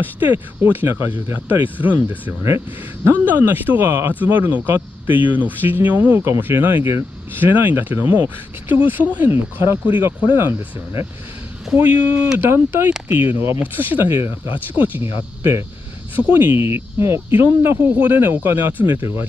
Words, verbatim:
して大きな荷重でやったりするんですよね。なんであんな人が集まるのかっていうのを不思議に思うかもしれないけしれないんだけども、結局その辺のからくりがこれなんですよね。こういう団体っていうのはもう津市だけじゃなくてあちこちにあって、そこにもういろんな方法でねお金集めてるわけ